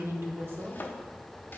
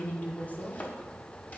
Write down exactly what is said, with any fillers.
into the soul.